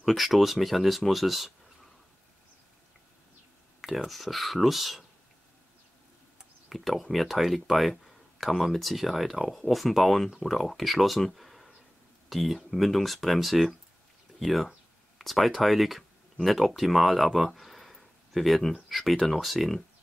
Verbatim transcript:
Rückstoßmechanismus ist der Verschluss. Liegt auch mehrteilig bei, kann man mit Sicherheit auch offen bauen oder auch geschlossen. Die Mündungsbremse hier zweiteilig, nicht optimal, aber wir werden später noch sehen,